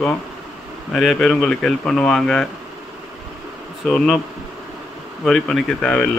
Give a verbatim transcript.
நிறைய பேர் உங்களுக்கு ஹெல்ப் பண்ணுவாங்க. ஸோ இன்னும் வரி பண்ணிக்க தேவையில்லை.